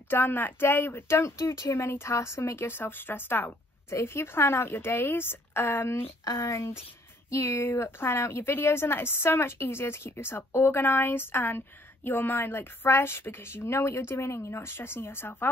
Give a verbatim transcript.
done that day, but don't do too many tasks and make yourself stressed out. So if you plan out your days um, and you plan out your videos, and that is so much easier to keep yourself organized and your mind like fresh, because you know what you're doing and you're not stressing yourself out.